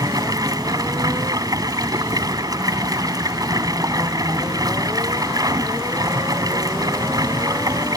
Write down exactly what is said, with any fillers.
(no speech)